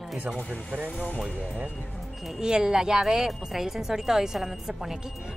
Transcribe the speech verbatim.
Pisamos el freno, muy bien. Okay. Y el, la llave, pues trae el sensor y todo y solamente se pone aquí.